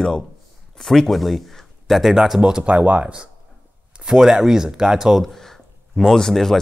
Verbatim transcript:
you know, frequently that they're not to multiply wives. For that reason, God told Moses and the Israelites,